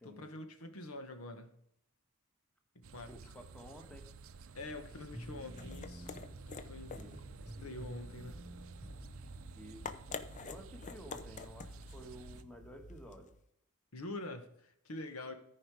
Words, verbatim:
Tô pra ver o último episódio agora. E quarto. O que passou ontem? É, o que transmitiu ontem. Isso. Estreou ontem, né? Isso. Eu assisti ontem, eu acho que foi o melhor episódio. Jura? Que legal.